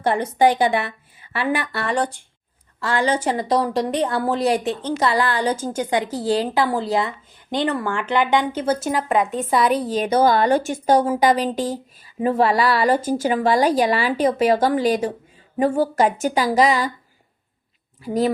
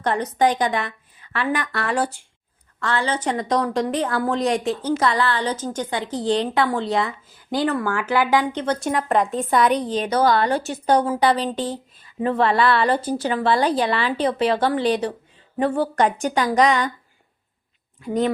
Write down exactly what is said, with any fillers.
కలుస్తాయి కదా అన్న ఆలోచ ఆలోచనతో ఉంటుంది అమూల్య అయితే. ఇంకా అలా ఆలోచించేసరికి ఏంటి అమూల్య, నేను మాట్లాడడానికి వచ్చిన ప్రతిసారి ఏదో ఆలోచిస్తూ ఉంటావేంటి? నువ్వు అలా ఆలోచించడం వల్ల ఎలాంటి ఉపయోగం లేదు. నువ్వు ఖచ్చితంగా నీ